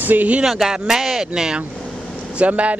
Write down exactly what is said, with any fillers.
See, he done got mad now. Somebody